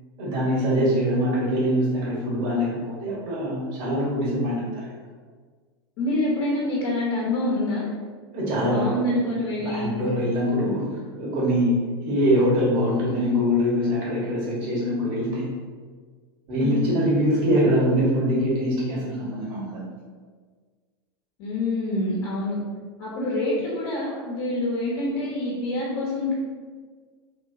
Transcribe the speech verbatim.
దాన్ని సజెస్ట్ చేయడం, అక్కడికెళ్ళి చూస్తే అక్కడ ఫుడ్ బాలేకపోతే అప్పుడు చాలా వరకు డిసప్పాయింట్ అవుతారు గదా! మీరెప్పుడైనా మీకలాంటి అనుభవం ఉందా? చాలా వరకు. బావుందనుకోని వెళ్ళి బెంగుళూరు వెళ్ళినప్పుడు కొన్ని ఏ హోటల్ బావుంటుందని గూగుల్ రివ్యూస్ అక్కడ ఇక్కడ సెర్చ్ చేసినప్పుడు వెళ్తే, వీళ్ళిచ్చిన రివ్యూస్‌కి అక్కడ ఉండే ఫుడ్‌కి, టేస్ట్‌కి అసలు సంబంధమే ఉండదు. హ్మ్. అవును. అప్పుడు రేట్లు గూడా వీళ్ళు ఏంటంటే ఈ పీఆర్ కోసం